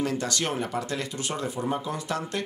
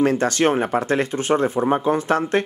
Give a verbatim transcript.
alimentación, la parte del extrusor de forma constante